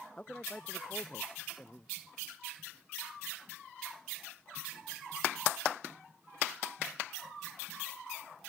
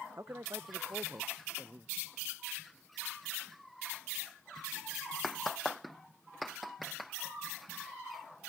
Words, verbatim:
How can I fight for the cold hook?